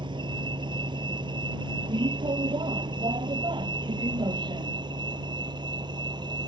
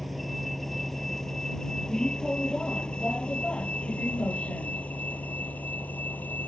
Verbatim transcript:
Please hold on while the bus is in motion.